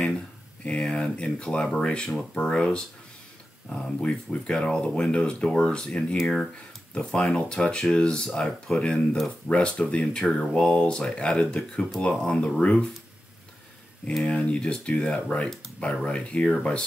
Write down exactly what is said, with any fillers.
and in collaboration with Burroughs. Um, we've we've got all the windows, doors in here. The final touches, I've put in the rest of the interior walls. I added the cupola on the roof, and you just do that right by right here by